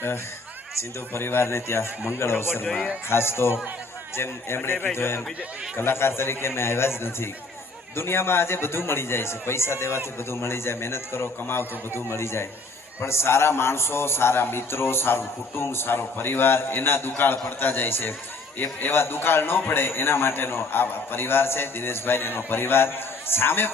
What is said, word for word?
સિંધુ પરિવારને ત્યાં મંગળ અવસરમાં ખાસ તો જેમ એમણે કીધું એમ કલાકાર તરીકે મેં આવ્યા જ નથી. દુનિયામાં આજે બધું મળી જાય છે, પૈસા દેવાથી બધું મળી જાય, મહેનત કરો કમાવ તો બધું મળી જાય, પણ સારા માણસો, સારા મિત્રો, સારું કુટુંબ, સારો પરિવાર એના દુકાળ પડતા જાય છે. એ એવા દુકાળ ન પડે એના માટેનો આ પરિવાર છે દિનેશભાઈ એનો પરિવાર. સામે